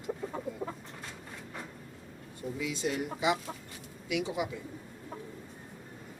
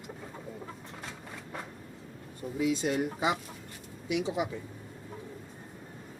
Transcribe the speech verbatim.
So, Grisel, Kap. Tingin ko Kap eh.